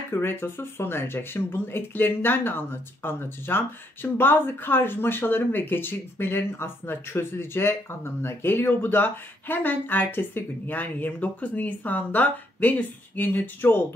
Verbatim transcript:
Merkür Retrosu sona erecek. Şimdi bunun etkilerinden de anlat, anlatacağım. Şimdi bazı karmaşaların ve gecikmelerin aslında çözüleceği anlamına geliyor bu da. Hemen ertesi gün yani yirmi dokuz Nisan'da Venüs yönetici olduğu